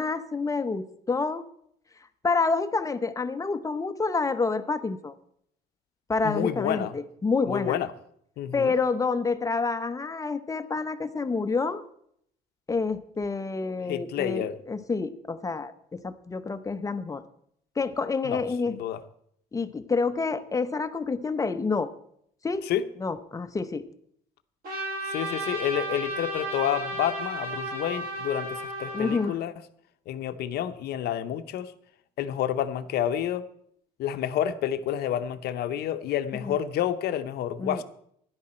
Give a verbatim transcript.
más me gustó? Paradójicamente, a mí me gustó mucho la de Robert Pattinson. Muy buena, Paradójicamente, muy muy buena. buena. Ujú. Pero donde trabaja este pana que se murió, este, Heath eh, Ledger. eh, sí, o sea, esa yo creo que es la mejor. Que co- en, No, en- sin en- duda. y que- creo que esa era con Christian Bale. No, ¿sí? Sí, No, ah, sí, sí. sí, sí, sí. Él, él interpretó a Batman, a Bruce Wayne, durante esas tres Ujú. películas, en mi opinión, y en la de muchos, el mejor Batman que ha habido, las mejores películas de Batman que han habido, y el Ujú, mejor Joker, el mejor ujú. Guasón